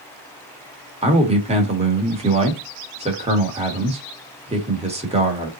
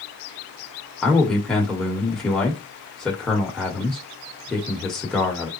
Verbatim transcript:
"I will be Pantaloon, if you like," said Colonel Adams, taking his cigar out of